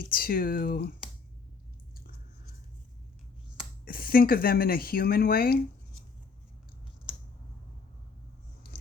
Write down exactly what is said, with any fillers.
to think of them in a human way.